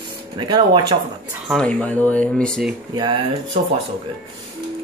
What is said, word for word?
And I gotta watch out for the time, by the way. Let me see. Yeah, so far so good.